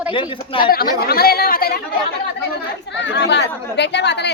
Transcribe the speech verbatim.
आम्हाला